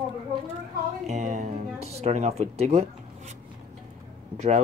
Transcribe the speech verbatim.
And starting off with Diglett, Drowzee.